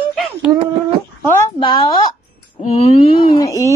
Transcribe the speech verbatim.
Oh, mau. Hmm,